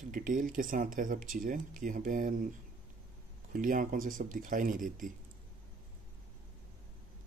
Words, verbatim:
Detail के साथ है सब चीज़ें कि हमें खुली आंखों से सब दिखाई नहीं देती।